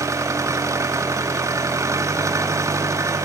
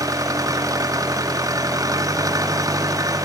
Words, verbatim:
(no speech)